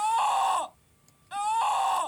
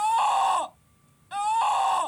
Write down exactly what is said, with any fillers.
(no speech)